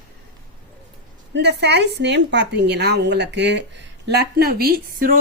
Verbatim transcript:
இந்த சாரீஸ் நேம் பாத்தீங்கன்னா உங்களுக்கு லக்னவி சிரோ